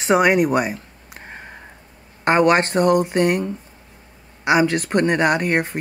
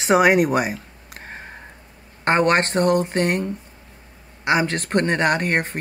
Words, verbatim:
So anyway, I watched the whole thing. I'm just putting it out here for